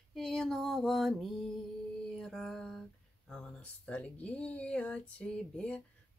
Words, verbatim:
иного мира, а ностальгия о тебе